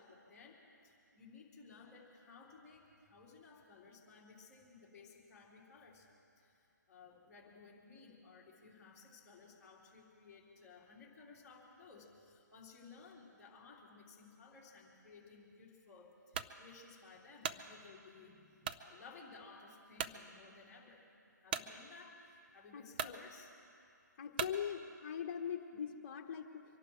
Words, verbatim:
Then you need to learn that how to make thousand of colors by mixing the basic primary colors. Uh, red, blue and green, or if you have six colors, how to create uh, one hundred colors out of those. Once you learn the art of mixing colors and creating beautiful creations by them, you will be uh, loving the art of painting more than ever. Have you done that? Have you mixed colors? Actually, I done it this part like